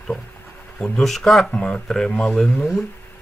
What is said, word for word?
У дужках ми отримали нуль.